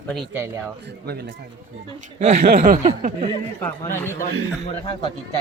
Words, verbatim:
ก็ดีใจแล้วไม่เป็นไรครับนี่ฝากมานี่ตอนมีมูลค่าต่อจิตใจ